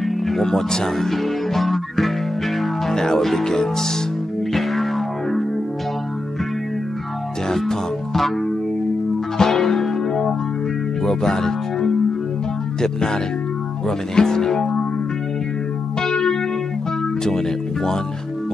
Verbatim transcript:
One more time. Now it begins. Daft Punk, Robotic, Hypnotic, Roman Anthony. Doing it one